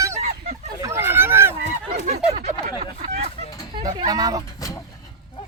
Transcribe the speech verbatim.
Tama ba?